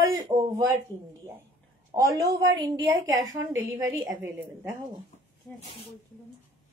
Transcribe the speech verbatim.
All over ইন্ডিয়ায় all over ইন্ডিয়ায় cash on delivery available. দেখাবো